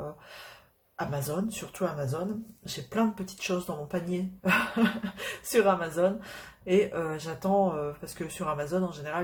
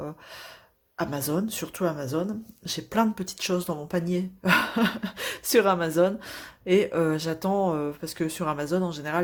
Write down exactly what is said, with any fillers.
euh, Amazon, surtout Amazon. J'ai plein de petites choses dans mon panier sur Amazon et euh, j'attends, euh, parce que sur Amazon en général